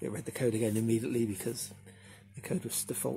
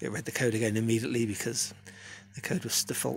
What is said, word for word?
It read the code again immediately because the code was default